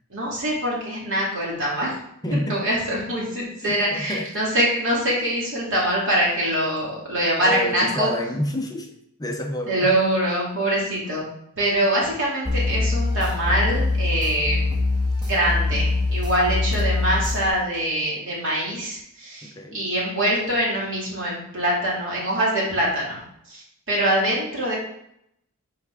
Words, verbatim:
No sé por qué es naco el tamal, te voy a ser muy sincera. No sé no sé qué hizo el tamal para que lo lo O lo llamaran naco. bautizaran de esa Te forma. lo juro, pobrecito. Pero básicamente es un tamal, eh, grande, igual hecho de masa de de maíz Okey. y envuelto en lo mismo, en plátano, en hojas de plátano. Pero adentro de